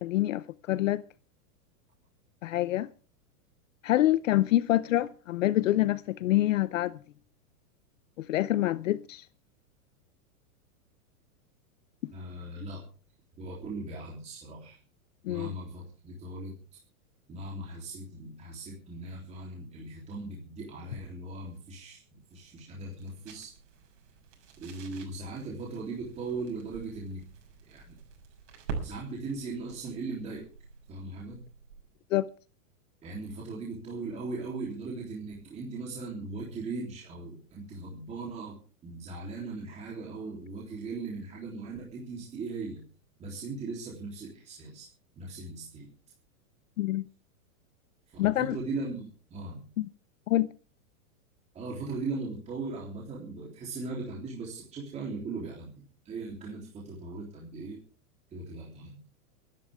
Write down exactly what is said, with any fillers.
خليني أفكر لك في حاجة. هل كان في فترة عمال بتقول لنفسك إن هي هتعدي وفي الآخر ما عدتش؟ آه لا، هو كله بيعدي الصراحة. مم. مهما الفترة دي طالت، مهما حسيت حسيت إنها فعلا الحيطان بتضيق عليا، اللي هو مفيش مفيش مش قادر أتنفس. وساعات الفترة دي بتطول لدرجة إنك يعني ساعات بتنسي إن أصلا إيه اللي مضايقك، فاهم حاجة؟ بالظبط. يعني الفترة دي بتطول قوي قوي لدرجة إنك أنت مثلا جواكي ريج، أو أنت غضبانة أو زعلانة من حاجة، أو جواكي غل من حاجة معينة أنت نسيتي إيه هي، بس أنت لسه في نفس الإحساس، نفس الستيت. مم. مثلا فالفترة دي لما آه قول. اه الفترة دي لما بتطول عامة بتحس إنها بتعديش، بس اكتشفت فعلا إن كله بيعدي، أيا كانت الفترة طولت قد إيه كده كده هتعدي.